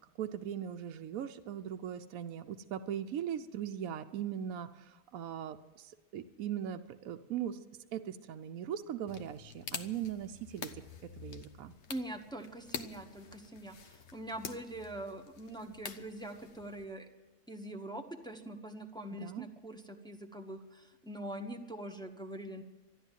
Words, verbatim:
какое-то время уже живешь э, в другой стране, у тебя появились друзья именно, а, с, э, именно пр- э, ну, с, с этой страны, не русскоговорящие, а именно носители этих- этого языка? Нет, только семья, только семья. У меня были многие друзья, которые из Европы, то есть мы познакомились Да. на курсах языковых, но они тоже говорили